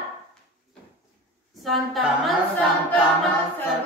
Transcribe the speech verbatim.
Santa Man, Santa Man,